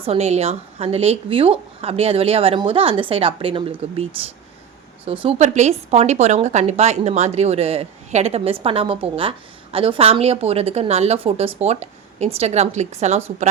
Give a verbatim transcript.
சொன்னேன் இல்லையா, அந்த லேக் வியூ அப்படியே அது வழியாக வரும்போது அந்த சைடு அப்படியே நம்மளுக்கு beach. So super place. Pandi போகிறவங்க கண்டிப்பாக இந்த மாதிரி ஒரு இடத்த மிஸ் பண்ணாமல் போங்க. அதுவும் ஃபேமிலியாக போகிறதுக்கு நல்ல ஃபோட்டோ ஸ்பாட், இன்ஸ்டாகிராம் கிளிக்ஸ் எல்லாம் சூப்பராக